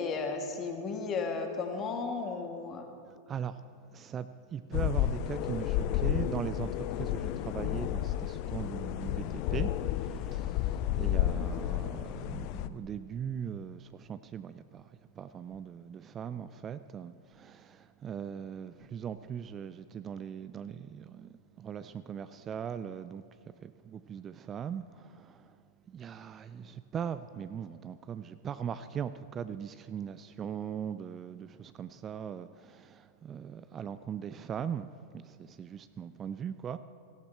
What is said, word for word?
Et euh, si oui, euh, comment ou... Alors, ça, il peut y avoir des cas qui me choquaient. Dans les entreprises où j'ai travaillé, c'était souvent du, du B T P. Et il y a, au début, euh, sur le chantier, bon, il n'y a, a pas vraiment de, de femmes en fait. Euh, plus en plus, j'étais dans les, dans les relations commerciales, donc il y avait beaucoup plus de femmes. Il y a, j'ai pas, mais bon, en tant qu'homme, j'ai pas remarqué en tout cas de discrimination, de, de choses comme ça euh, à l'encontre des femmes. Mais c'est, c'est juste mon point de vue, quoi.